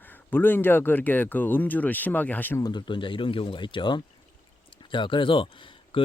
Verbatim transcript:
물론 이제 그렇게 그 음주를 심하게 하시는 분들도 이제 이런 경우가 있죠. 자, 그래서